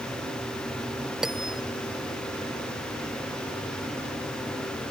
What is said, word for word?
(no speech)